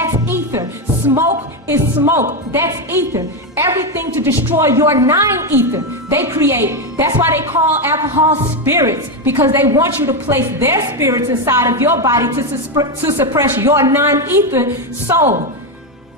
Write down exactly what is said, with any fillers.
That's ether. Smoke is smoke. That's ether. Everything to destroy your nine ether, they create. That's why they call alcohol spirits, because they want you to place their spirits inside of your body to, to suppress your nine ether soul.